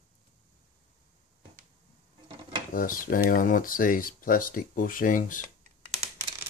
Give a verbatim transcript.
Thus, if anyone wants these plastic bushings,